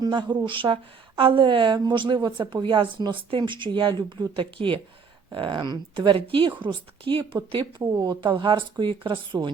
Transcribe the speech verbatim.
груша, але, можливо, це пов'язано з тим, що я люблю такі е, тверді, хрусткі по типу талгарської красуні.